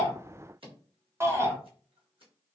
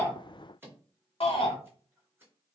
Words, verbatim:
(no speech)